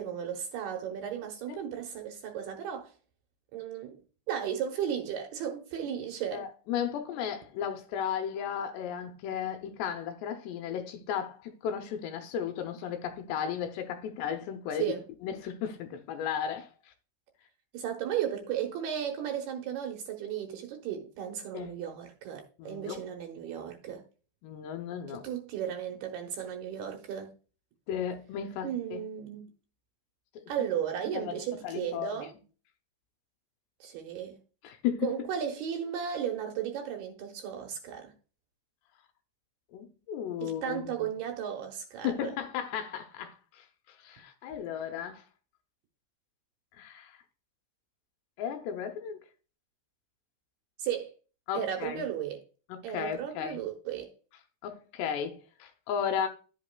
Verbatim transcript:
come lo Stato, mi era rimasta un po' impressa questa cosa, però mm, dai, sono felice, sono felice. Eh, Ma è un po' come l'Australia e anche il Canada, che alla fine le città più conosciute in assoluto non sono le capitali, invece le capitali sono quelle di Sì. cui nessuno sente parlare. Esatto, ma io per cui, è come, come ad esempio no, gli Stati Uniti, cioè tutti pensano a New Eh, York e invece no, non è New York. no, no, Cioè, no. tutti veramente pensano a New York. Sì, ma infatti, Mm. tu, tu Allora, io hai invece detto ti California. chiedo, sì, con quale film Leonardo DiCaprio ha vinto il suo Oscar? Il tanto Uh. agognato Oscar. Allora, era The Revenant? Sì, Ok, era proprio lui, ok, era ok, proprio lui. ok. Ora.